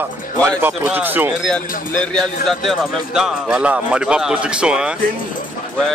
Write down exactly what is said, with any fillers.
Malipa Production. Les, réal les réalisateurs en même temps. Voilà, Malipa voilà. Production. Hein. Ouais.